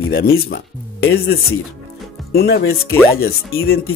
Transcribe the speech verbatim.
vida misma. Es decir, una vez que hayas identificado